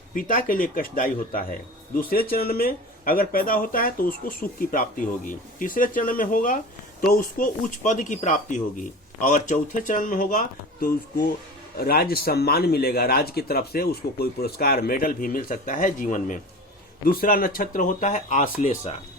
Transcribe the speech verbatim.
पिता के लिए कष्टदायी होता है। दूसरे चरण में अगर पैदा होता है तो उसको सुख की प्राप्ति होगी। तीसरे चरण में होगा तो उसको उच्च पद की प्राप्ति होगी, और चौथे चरण में होगा तो उसको राज्य सम्मान मिलेगा, राज्य की तरफ से उसको कोई पुरस्कार मेडल भी मिल सकता है जीवन में। दूसरा नक्षत्र होता है आश्लेषा।